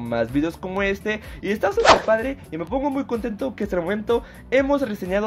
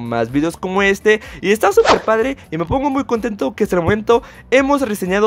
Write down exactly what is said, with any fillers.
más videos como este. Y está súper padre y me pongo muy contento que hasta el momento hemos reseñado